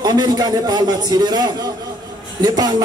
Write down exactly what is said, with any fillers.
America नेपालमा छिरेर नेपाल